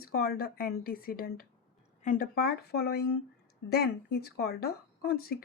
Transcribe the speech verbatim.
is called the antecedent, and the part following then is called the consequent.